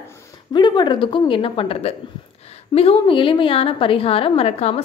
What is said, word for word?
விடுபடுறதுக்கும் என்ன பண்ணுறது? மிகவும் எளிமையான பரிகாரம், மறக்காமல்